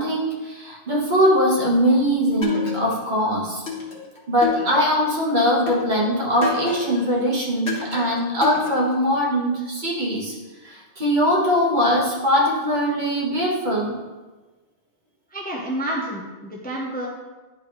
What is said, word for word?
think the food was amazing, of course. But I also love the blend of Asian tradition and ultra modern cities. Kyoto was particularly beautiful. I can imagine the temple